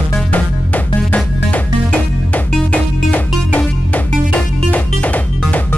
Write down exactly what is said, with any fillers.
(no speech)